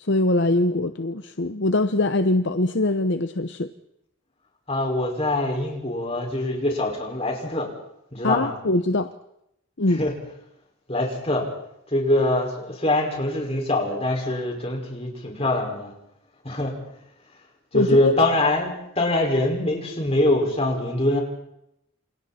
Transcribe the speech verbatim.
所以我来英国读书。我当时在爱丁堡，你现在在哪个城市？啊，我在英国就是一个小城莱斯特，你知道吗？啊，我知道。嗯。莱斯特这个虽然城市挺小的，但是整体挺漂亮的。就是当然，当然人没是没有像伦敦